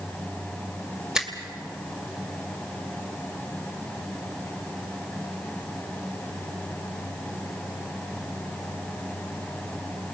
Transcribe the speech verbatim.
(no speech)